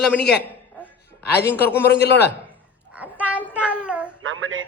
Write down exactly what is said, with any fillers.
ಮನಿಗೆ ಆದಿನ್ ಕರ್ಕೊಂಡ್ ಬರಂಗಿಲ್ಲ ನೋಡ